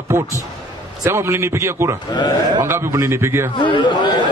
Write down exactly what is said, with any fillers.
Support. Sema mlinipigia kura. Wangapi mlinipigia?